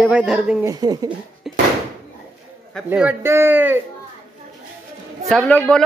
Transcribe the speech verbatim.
ये भाई धर देंगे। हैप्पी बर्थडे सब लोग बोलो।